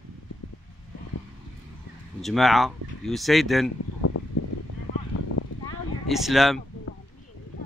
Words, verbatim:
جماعة يسيدن إسلام